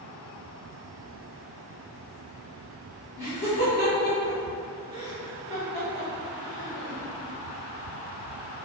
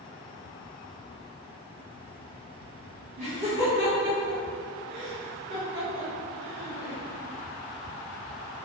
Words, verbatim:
(no speech)